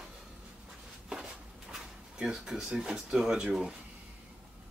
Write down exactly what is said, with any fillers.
Qu'est-ce que c'est que cette radio?